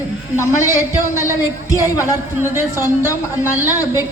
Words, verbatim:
നമ്മളെ ഏറ്റവും നല്ല വ്യക്തിയായി വളർത്തുന്നത് സ്വന്തം നല്ല